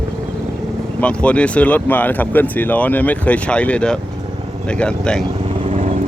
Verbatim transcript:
บางคนที่ซื้อรถมานะครับเคลื่อนสี่ล้อเนี่ยไม่เคยใช้เลยนะในการแต่ง